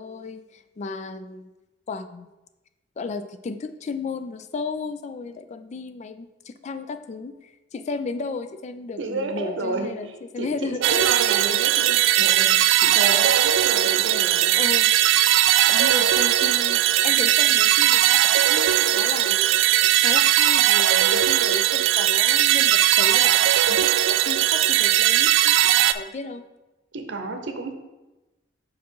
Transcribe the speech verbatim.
Ôi, mà quả gọi là cái kiến thức chuyên môn nó sâu, xong rồi lại còn đi máy trực thăng các thứ. Chị xem đến đâu rồi? Chị xem được chị xem hết rồi hay là chị xem hết rồi? Em thấy xem đến khi mà nó là nó là hay vì là trong đấy không có nhân vật xấu là khi phát thì thấy có biết không? Chị có, chị cũng